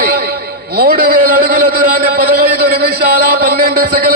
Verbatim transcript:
మూడు వేల అడుగుల దూరాన్ని పదహైదు నిమిషాల పన్నెండు సెకండ్లు